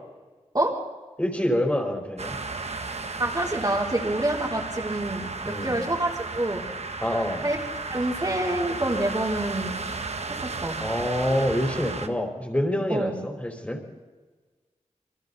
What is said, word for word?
어? 일주일에 얼마나 하는 편이야? 아, 사실 나 되게 오래 하다가 지금 몇 개월 쉬어가지고 아, 어. 한 세 번, 네 번은 했었어. 아, 열심히 했구나. 혹시 몇 년이나 어. 했어? 헬스를?